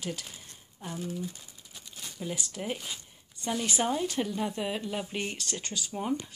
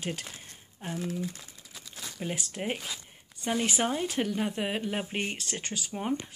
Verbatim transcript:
um, ballistic. Sunnyside, another lovely citrus one.